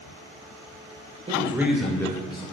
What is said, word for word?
This is reason difference.